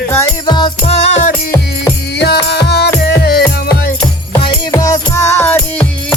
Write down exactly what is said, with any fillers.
যাইবাস মারিয়া রে আমায় যাইবাস মারিয়া